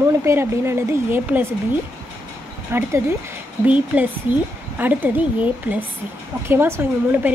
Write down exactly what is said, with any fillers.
மூணு பேர் அப்படின்னா என்னது ஏ ப்ளஸ் பி, அடுத்தது பி ப்ளஸ் சி, அடுத்தது ஏ ப்ளஸ் சி. ஓகேவா? ஸோ இங்கே மூணு பேர்